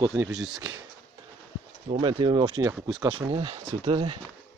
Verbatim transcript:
Kotwnie Wieżycki. W momencie mamy oszczędniach pokój skaszony, co te